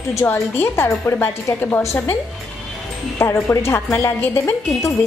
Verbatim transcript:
একটু জল দিয়ে তার উপরে বাটিটাকে বসাবেন, তার উপরে ঢাকনা লাগিয়ে দেবেন, কিন্তু